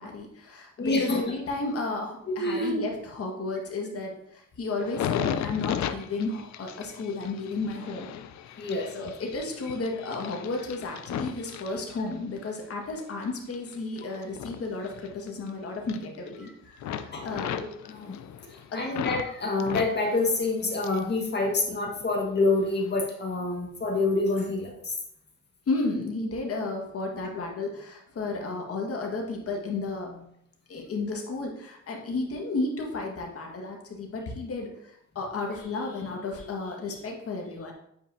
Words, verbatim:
Harry, because every time uh, Harry left Hogwarts, is that he always said that I'm not leaving ho- a school, I'm leaving my home. Yes, So it is true that uh, Hogwarts was actually his first home, because at his aunt's place he uh, received a lot of criticism, a lot of negativity. Uh, uh, and that uh, that battle scenes uh, he fights not for glory but um, for everyone he loves. Hmm, he did uh, fought that battle for uh, all the other people in the in the school, and he didn't need to fight that battle actually, but he did uh, out of love and out of uh, respect for everyone.